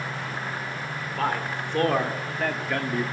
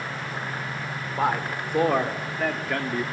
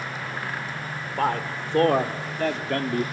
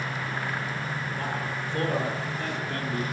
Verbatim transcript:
Five, four, that's gonna be